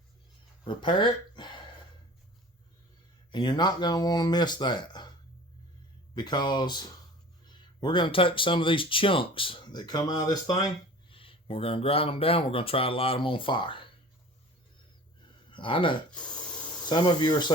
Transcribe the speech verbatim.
repair it. And you're not going to want to miss that, because we're going to take some of these chunks that come out of this thing. We're going to grind them down. We're going to try to light them on fire. I know some of you are saying,